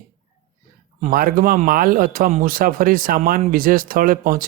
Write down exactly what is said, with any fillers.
માર્ગમાં માલ અથવા મુસાફરી સામાન બીજે સ્થળે પહોંચી